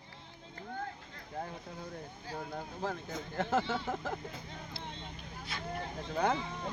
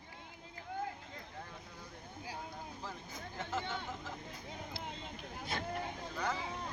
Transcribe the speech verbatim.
काय होतं